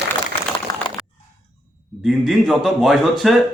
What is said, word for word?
দিন দিন যত বয়স হচ্ছে